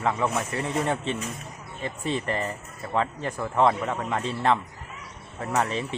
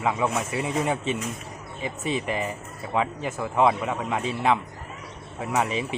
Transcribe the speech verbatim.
หลังลงมาซื้อในยูเนียกิน เอฟ ซี แต่จังหวัดยโสธรเวลาเพิ่นมาดินน้ำเพิ่นมาเลี้ยงปี